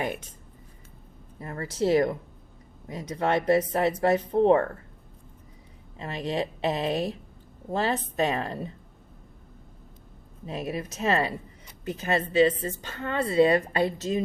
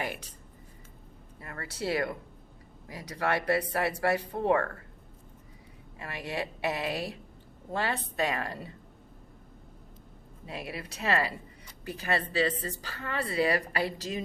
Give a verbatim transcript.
Right. Number two, I'm going to divide both sides by four. And I get a less than negative ten. Because this is positive, I do